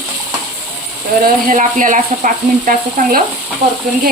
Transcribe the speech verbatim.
तर ह्याला आपल्याला असं पाच मिनिटाचं चांगलं परतून घ्यायचं.